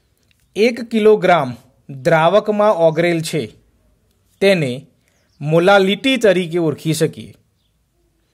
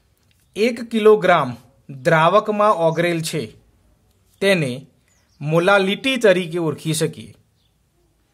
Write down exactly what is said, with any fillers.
એક કિલોગ્રામ દ્રાવકમાં ઓગળેલ છે તેને મોલાલિટી તરીકે ઓળખી શકીએ।